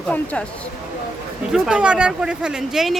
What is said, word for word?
পঞ্চাশ দ্রুত অর্ডার করে ফেলেন যেই